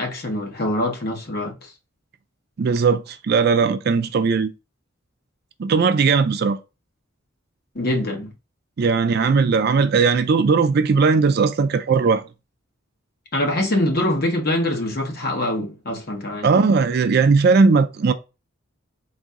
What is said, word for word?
اكشن والحوارات في نفس الوقت. بالظبط. لا لا لا، كان مش طبيعي. توم هاردي جامد بصراحة. جدا. يعني عامل عامل يعني دو- دوره في بيكي بلايندرز اصلا كان حوار لوحده. انا بحس ان دوره في بيكي بلايندرز مش واخد حقه قوي اصلا كمان. اه يعني فعلا ما ما